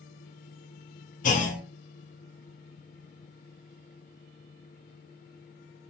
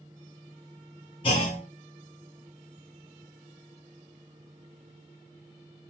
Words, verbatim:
(no speech)